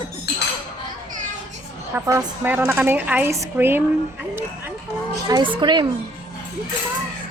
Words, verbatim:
Tapos, meron na kaming ice cream. Ice cream.